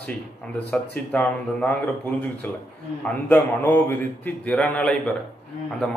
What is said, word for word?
அந்த சச்சித்தானந்தம் தாங்கிற புரிஞ்சுக்கிச்சல அந்த மனோவிருத்தி திறநிலை பெற அந்த